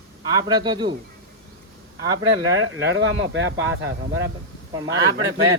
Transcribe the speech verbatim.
આપણે તો જો આપણે લડવામાં ભયા પાછા છો બરાબર, પણ આપણે ભયા